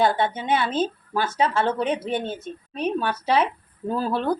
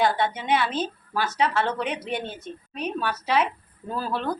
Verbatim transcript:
তার জন্য আমি মাছটা ভালো করে ধুয়ে নিয়েছি। আমি মাছটায় নুন হলুদ